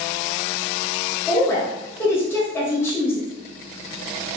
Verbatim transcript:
Very well. It is just as he chooses.